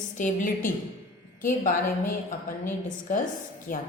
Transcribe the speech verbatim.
Stability के बारे में अपन ने डिस्कस किया।